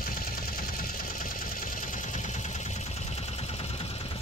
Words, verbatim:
(no speech)